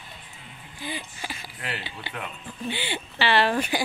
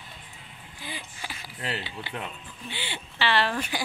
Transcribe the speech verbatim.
Hey, what's up? Um...